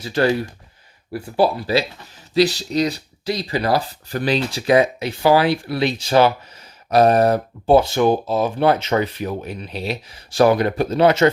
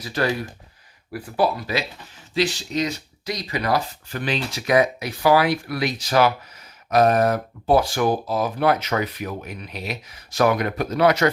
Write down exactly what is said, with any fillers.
to do with the bottom bit, this is deep enough for me to get a five litre uh, bottle of nitro fuel in here. So I'm going to put the nitro